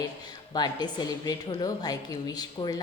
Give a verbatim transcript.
Birthday celebrate হলো, ভাইকে wish করলাম।